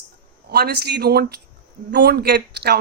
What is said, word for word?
honestly don't don't get